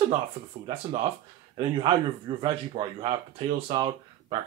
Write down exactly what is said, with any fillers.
enough for the food. That's enough. And then you have your, your veggie bar. You have potato salad, mac,